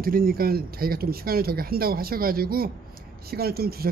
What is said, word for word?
들으니까 자기가 좀 시간을 저기 한다고 하셔가지고 시간을 좀 주셨어요.